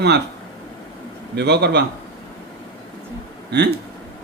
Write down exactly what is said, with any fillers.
তোমার বিবাহ করবা? হ্যাঁ